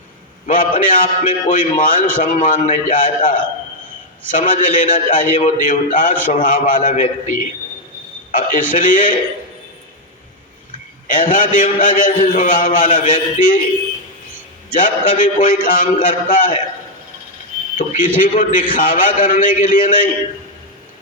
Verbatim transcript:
वो अपने आप में कोई मान सम्मान नहीं चाहता, समझ लेना चाहिए वो देवता स्वभाव वाला व्यक्ति है। और इसलिए ऐसा देवता जैसे स्वभाव वाला व्यक्ति जब कभी कोई काम करता है तो किसी को दिखावा करने के लिए नहीं,